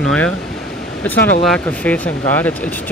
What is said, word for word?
Noia. It's not a lack of faith in God. It's, it's